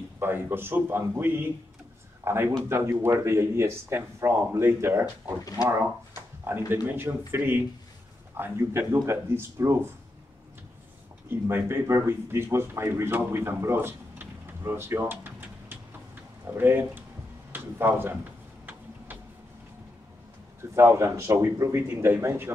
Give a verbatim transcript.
by Gosup and Gui, and I will tell you where the ideas stem from later or tomorrow. And in dimension three, and you can look at this proof in my paper. With, this was my result with Ambrosio. Ambrosio, Abre, two thousand. two thousand. So we prove it in dimension